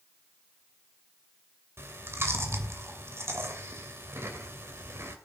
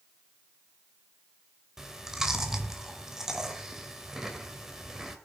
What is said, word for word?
(no speech)